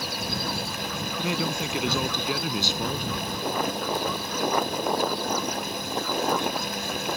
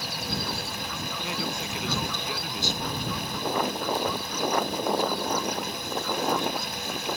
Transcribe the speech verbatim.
I don't think it is altogether his fault.